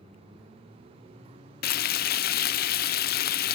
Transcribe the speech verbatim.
(no speech)